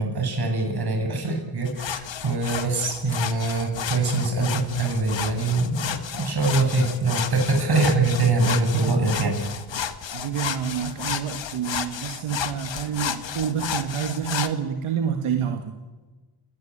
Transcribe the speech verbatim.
مبقاش يعني اناني ولا حاجة، بس كويس مسألة أعمل يعني إن شاء الله خير. لو احتجت في أي حاجة تانية هعملها في الوقت يعني. حبيبي أنا معاك أي وقت، بس أنت فاهم قول بس إنك عايز ناخد نقعد ونتكلم وهتلاقيني على طول.